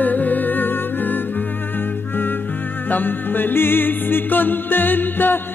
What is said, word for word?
tan feliz y contenta